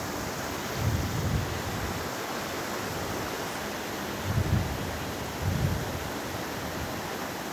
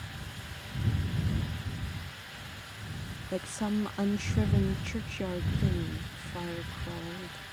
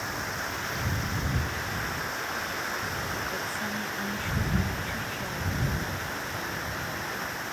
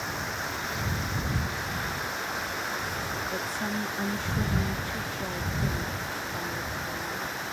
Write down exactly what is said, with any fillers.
But some unshown creature came.